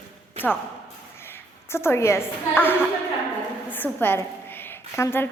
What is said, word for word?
Co? Co to jest? Aha, super. Kantar